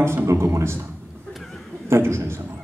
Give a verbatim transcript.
Jsem byl komunista. Teď už nejsem.